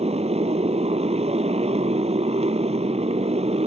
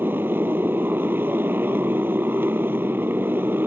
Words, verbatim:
(no speech)